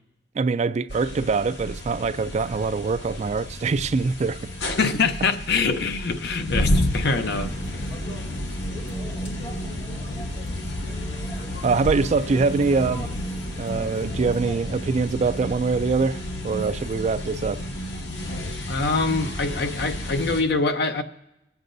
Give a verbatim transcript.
I mean, I'd be irked about it, but it's not like I've gotten a lot of work off my ArtStation either. Yes, fair enough. Uh, how about yourself? Do you have any um, uh, do you have any opinions about that one way or the other, or uh, should we wrap this up? Um, I I I, I can go either way. I, I